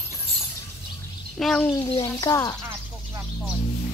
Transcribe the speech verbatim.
แมวเงินเดือนก็